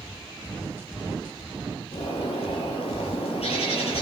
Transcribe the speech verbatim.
(no speech)